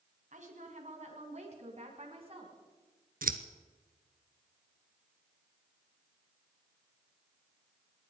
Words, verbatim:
I should not have all that long way to go back by myself.